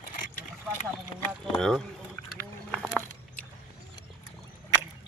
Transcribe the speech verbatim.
Ano?